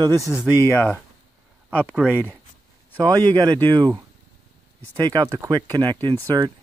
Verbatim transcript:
So this is the uh, upgrade. So all you got to do is take out the quick connect insert